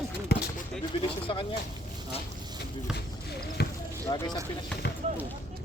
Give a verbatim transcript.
Bibili siya sa kanya. Ha? Bibili. Lagay sa Pinas.